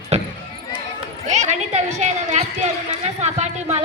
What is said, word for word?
ಗಣಿತ ವಿಷಯದ ವ್ಯಾಪ್ತಿಯಲ್ಲಿ ನನ್ನ ಸಹಪಾಠಿ